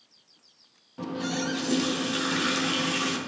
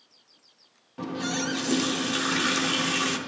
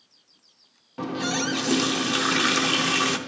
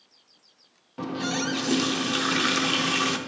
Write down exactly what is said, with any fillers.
(no speech)